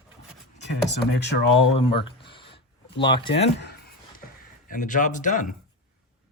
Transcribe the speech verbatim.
Okay, so make sure all of them are locked in and the job's done.